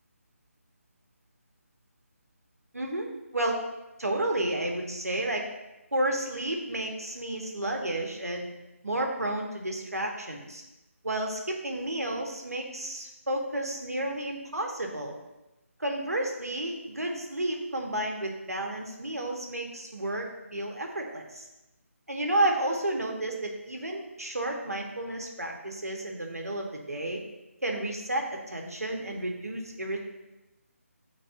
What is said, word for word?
Hmm. Well, totally. I would say like poor sleep makes me sluggish and more prone to distractions, while skipping meals makes focus nearly impossible. Conversely, good sleep combined with balanced meals makes work feel effortless. And you know, I've also noticed that even short mindfulness practices in the middle of the day can reset attention and reduce irritation